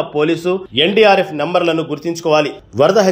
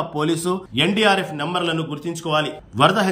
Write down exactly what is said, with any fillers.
Police NDRF నంబర్లను గుర్తించుకోవాలి. వరద